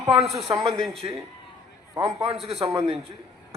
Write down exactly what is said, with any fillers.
form Pond's సంబంధించి form పాండ్స్కి సంబంధించి